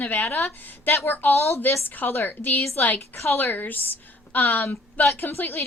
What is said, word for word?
Nevada that were all this color, these like colors, um, but completely